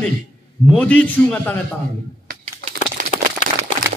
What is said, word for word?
मोदी छूंगा ताने तांग